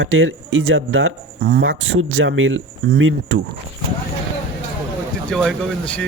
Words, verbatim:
ঘাটের ইজাদদার মাকসুদ জামিল মিন্টু। ঐতিহ্যবাহী গোবিন্দ